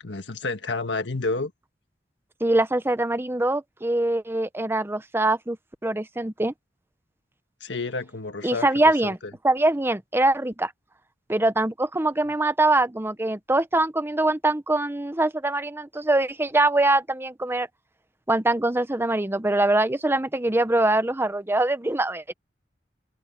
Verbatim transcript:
La salsa de tamarindo. Sí, la salsa de tamarindo, que era rosada flu- fluorescente, Sí, era como y rosada sabía bien, fluorescente. sabía bien, era rica, pero tampoco es como que me mataba, como que todos estaban comiendo guantán con salsa de tamarindo, entonces dije, ya voy a también comer guantán con salsa de tamarindo, pero la verdad yo solamente quería probar los arrollados de primavera.